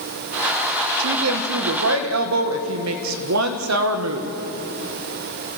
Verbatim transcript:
Tune him through the right elbow if he makes one sour move.